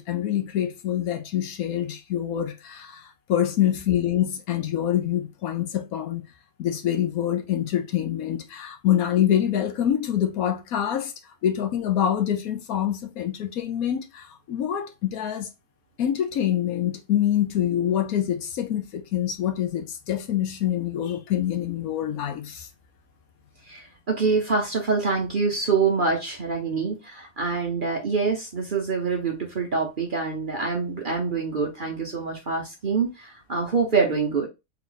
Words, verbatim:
I'm really grateful that you shared your personal feelings and your viewpoints upon this very word entertainment. Monali, very welcome to the podcast. We're talking about different forms of entertainment. What does entertainment mean to you? What is its significance? What is its definition, in your opinion, in your life? Okay, first of all, thank you so much, Ragini. And uh, yes, this is a very beautiful topic, and I'm I'm doing good. Thank you so much for asking. Uh, hope we are doing good.